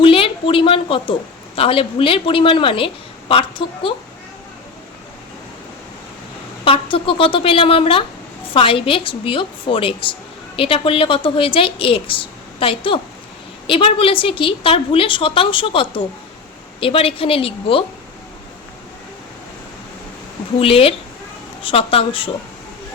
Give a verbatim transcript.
ভুলের পরিমাণ কত? তাহলে ভুলের পরিমাণ মানে পার্থক্য। পার্থক্য কত পেলাম আমরা? ফাইভ এক্স বিয়োগ ফোর এক্স। এটা করলে কত হয়ে যায়? এক্স, তাই তো? এবার বলেছে কি তার ভুলের শতাংশ কত। এবার এখানে লিখব ভুলের শতাংশ।